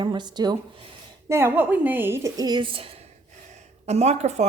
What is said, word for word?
And we're still. Now what we need is a microfiber